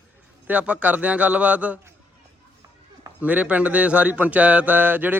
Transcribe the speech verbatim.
ਤੇ ਆਪਾਂ ਕਰਦੇ ਆਂ ਗੱਲਬਾਤ। ਮੇਰੇ ਪਿੰਡ ਦੇ ਸਾਰੀ ਪੰਚਾਇਤ ਹੈ, ਜਿਹੜੇ